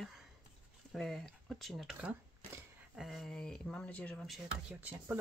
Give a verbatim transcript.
odcineczka. I mam nadzieję, że Wam się taki odcinek podoba.